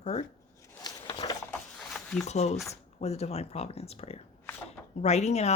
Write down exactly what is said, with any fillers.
hurt, you close with a divine providence prayer. Writing it out